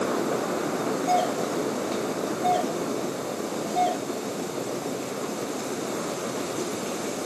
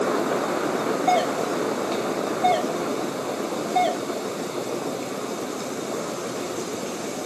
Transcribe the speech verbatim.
(no speech)